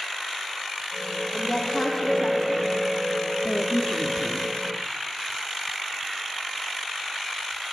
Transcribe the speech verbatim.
Interview.